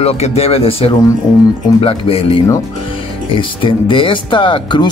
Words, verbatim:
lo que debe de ser un, un, un Black Belly, ¿no? Este, de esta cruz